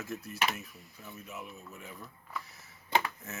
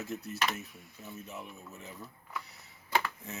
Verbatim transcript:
I get these things from Family Dollar or whatever.